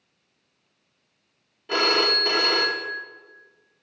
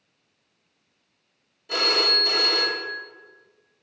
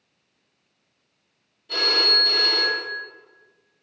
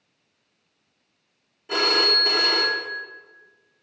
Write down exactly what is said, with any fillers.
(no speech)